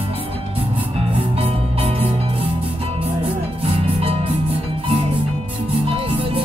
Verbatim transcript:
(no speech)